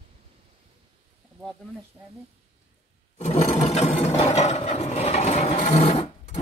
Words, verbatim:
بعض من الشمالي